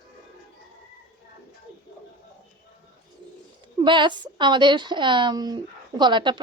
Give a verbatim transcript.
ব্যাস আমাদের গলাটা